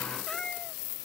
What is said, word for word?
(no speech)